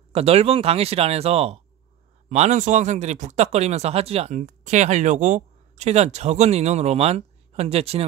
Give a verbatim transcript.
그러니까 넓은 강의실 안에서 많은 수강생들이 북닥거리면서 하지 않게 하려고 최대한 적은 인원으로만 현재 진행